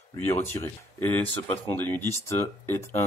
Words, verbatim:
lui est retiré. Et ce patron des nudistes est un